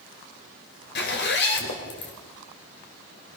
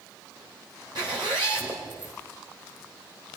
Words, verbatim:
(no speech)